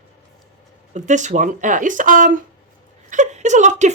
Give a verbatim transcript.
this one uh, is um, is a lot different.